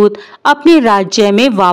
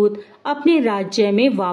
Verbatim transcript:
अपने राज्य में वापस